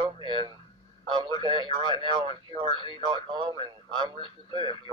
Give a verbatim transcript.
and I'm looking at you right now on Q R Z dot com, and I'm listed too if you